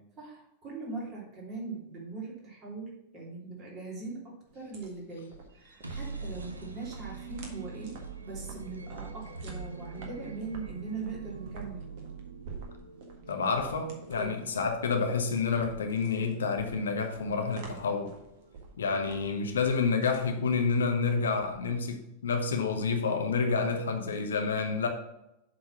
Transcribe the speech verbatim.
فكل مرة كمان بنمُر بتحوّل، يعني بنبقى جاهزين أكتر للي جاي، حتى لو ما كناش عارفين هو إيه، بس بنبقى أقوى وعندنا إيمان إننا نقدر نكمّل. طب عارفة، يعني ساعات كده باحس إننا محتاجين نعيد تعريف النجاح في مراحل التحول، يعني مش لازم النجاح يكون إننا نرجع نمسك نفس الوظيفة أو نرجع نضحك زي زمان، لأ،